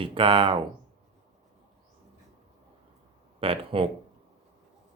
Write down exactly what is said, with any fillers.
สี่เก้าแปดหก